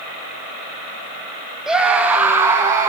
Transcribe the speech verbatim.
(no speech)